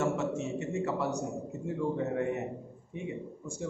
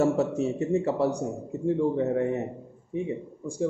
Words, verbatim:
दंपत्ति हैं, कितनी कपल्स हैं, कितने लोग रह रहे हैं, ठीक है। उसके